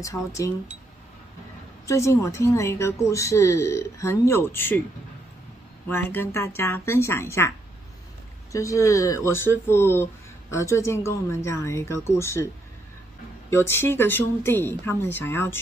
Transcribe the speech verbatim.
抄经。最近我听了一个故事，很有趣，我来跟大家分享一下。就是我师父呃最近跟我们讲了一个故事，有七个兄弟，他们想要去